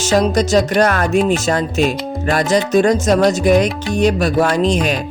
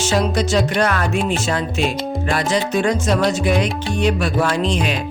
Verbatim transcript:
शंख चक्र आदि निशान थे। राजा तुरंत समझ गए कि ये भगवान ही है।